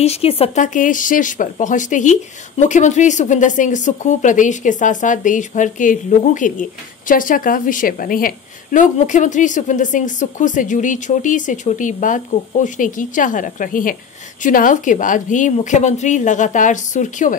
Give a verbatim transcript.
देश की सत्ता के शीर्ष पर पहुंचते ही मुख्यमंत्री सुखविंदर सिंह सुक्खू प्रदेश के साथ साथ देश भर के लोगों के लिए चर्चा का विषय बने हैं। लोग मुख्यमंत्री सुखविंदर सिंह सुक्खू से जुड़ी छोटी से छोटी बात को खोजने की चाह रख रहे हैं। चुनाव के बाद भी मुख्यमंत्री लगातार सुर्खियों में